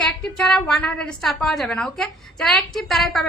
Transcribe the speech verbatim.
Active ছাড়া one hundred star পাওয়া যাবে না। ওকে, যারা অ্যাক্টিভ তারাই পাবে